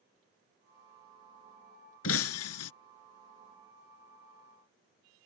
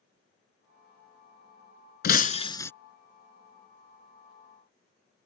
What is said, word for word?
(no speech)